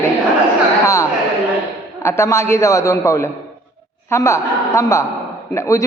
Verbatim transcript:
हां आता मागे जावा दोन पावलं थांबा थांबा उजवी